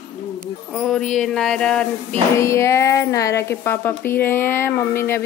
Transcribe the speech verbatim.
और ये नायरा पी रही है, नायरा के पापा पी रहे हैं, मम्मी ने